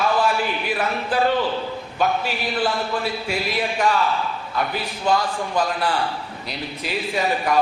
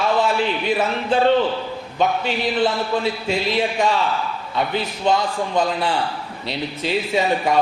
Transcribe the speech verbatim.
కావాలి. వీరందరూ భక్తిహీనులు అనుకొని తెలియక అవిశ్వాసం వలన నేను చేశాను.